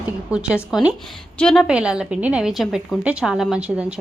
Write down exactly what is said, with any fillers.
పూజ చేసుకొని జొన్న పేలాల పిండి నైవేద్యం పెట్టుకుంటే చాలా మంచిదని